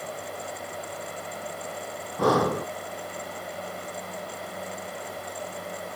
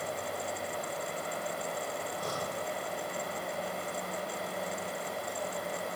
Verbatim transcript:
(no speech)